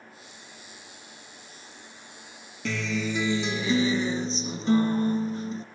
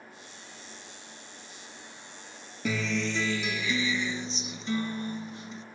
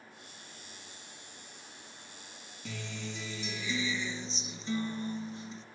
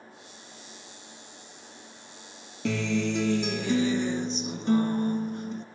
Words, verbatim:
is long.